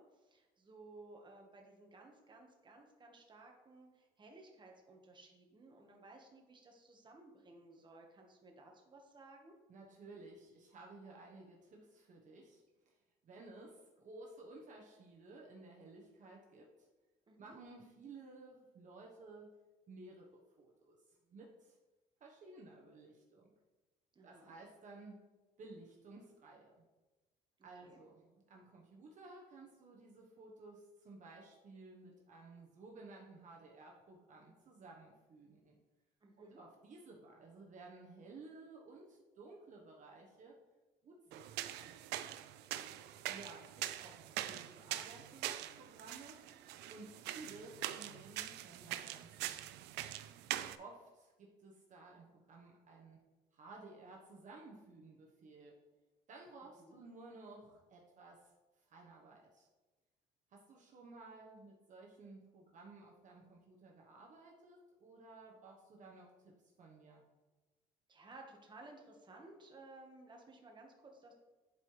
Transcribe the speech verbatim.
So, äh, bei diesen ganz, ganz, ganz, ganz starken Helligkeitsunterschieden und dann weiß ich nie, wie ich das zusammenbringen soll. Kannst du mir dazu was sagen? Natürlich, ich habe hier einige Tipps für dich. Wenn es große Unterschiede in der Helligkeit gibt, Mhm. machen viele Leute mehrere Fotos mit verschiedener Belichtung. Das Aha. heißt dann Belichtungsreihe. Okay. Also, am Computer kannst du diese Fotos zum Beispiel mit einem sogenannten H D R-Programm zusammenfügen. Und Mhm. auf diese Weise werden helle und dunkle Bereiche gut sichtbar. Ja, es gibt auch Bearbeitungsprogramme und viele von denen kennt man ganz gut. Oft gibt es da im Programm einen H D R-Zusammenfügen-Befehl. Dann brauchst du Mhm. nur noch etwas Feinarbeit. Hast du schon mal mit solchen Programmen auf deinem Computer gearbeitet oder brauchst du da noch Tipps von mir? Ja, total interessant. Ähm, lass mich mal ganz kurz das